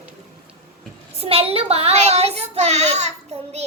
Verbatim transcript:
Smell బాగా వస్తుంది.